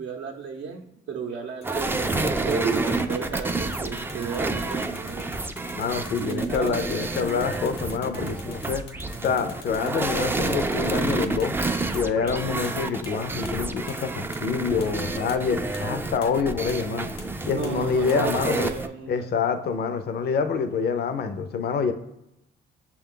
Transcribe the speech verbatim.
Uyarlarla yiyen böyle uyarlarla Ah, sí, tienen que hablar, tienen que hablar las cosas, mano, porque siempre, o sea, se van a terminar haciendo los y va a llegar a un momento en que tú vas a sentir incluso hasta fastidio, nadie, hasta odio por ella, mano. Y eso no es la idea, mano. Exacto, mano, esa no es la idea porque tú ya la amas, entonces, mano, ya.